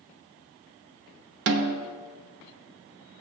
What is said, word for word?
(no speech)